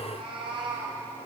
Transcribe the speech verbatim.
(no speech)